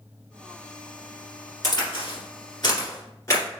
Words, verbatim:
(no speech)